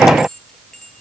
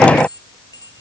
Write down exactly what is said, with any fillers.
(no speech)